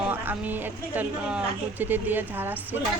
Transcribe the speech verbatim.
আমি একটা বুঝিয়ে দিয়ে ঝাড়াচ্ছিলাম